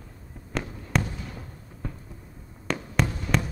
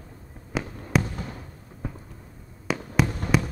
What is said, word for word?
(no speech)